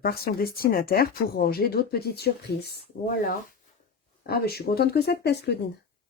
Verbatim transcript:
par son destinataire pour ranger d'autres petites surprises. Voilà. Ah, ben, je suis contente que ça te plaise, Claudine.